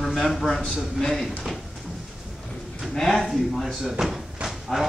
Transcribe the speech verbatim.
remembrance of me. Matthew might have said, I don't